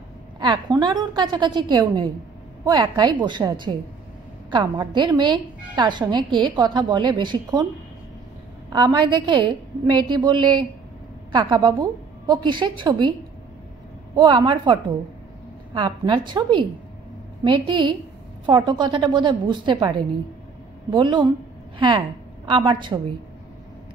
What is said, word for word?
এখন আর ওর কাছাকাছি কেউ নেই, ও একাই বসে আছে। কামারদের মেয়ে, তার সঙ্গে কে কথা বলে বেশিক্ষণ। আমায় দেখে মেয়েটি বললে, কাকাবাবু, ও কিসের ছবি? ও আমার ফটো। আপনার ছবি? মেয়েটি ফটো কথাটা বোধহয় বুঝতে পারেনি। বললুম, হ্যাঁ, আমার ছবি।